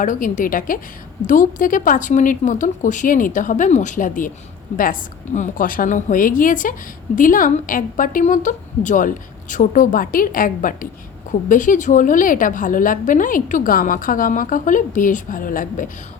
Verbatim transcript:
আরও কিন্তু এটাকে দু থেকে পাঁচ মিনিট মতন কষিয়ে নিতে হবে মশলা দিয়ে। ব্যাস কষানো হয়ে গিয়েছে। দিলাম এক বাটি মতন জল, ছোট বাটির এক বাটি। খুব বেশি ঝোল হলে এটা ভালো লাগবে না, একটু গামাখা গামাখা হলে বেশ ভালো লাগবে।